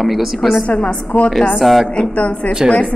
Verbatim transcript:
amigos y pues con nuestras mascotas. Exacto. Entonces, chévere. Pues